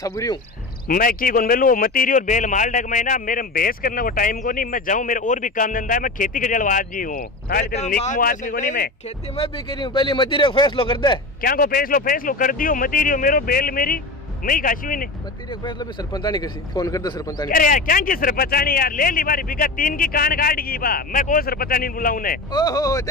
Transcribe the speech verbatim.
थबरियो मैं की गुन मेलू मतीरी और बेल माल डग मैं ना मेरे बेस करने को टाइम को नहीं मैं जाऊं मेरे और भी काम धंधा है मैं खेती के जलवा आदमी हूं थाली तेरे निकमो आदमी को नहीं मैं खेती में भी करी हूं पहले मतीरी को फैसलो कर दे क्या को फैसलो फैसलो कर दियो मतीरी मेरो बेल मेरी मैं ही खाशी हुई ने मतीरी को फैसलो भी सरपंचानी करसी फोन कर दे सरपंचानी अरे यार क्या की सरपंचानी यार ले ली बारी बिगा तीन की कान काट गई बा मैं को सरपंचानी बुलाऊं ने ओहो